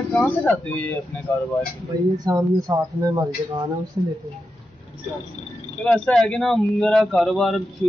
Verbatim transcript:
कहाँ से लाते हो ये अपने कारोबार के लिए? भाई ये सामने साथ में हमारी दुकान है, उससे लेते हैं। तो ऐसा है कि ना मेरा कारोबार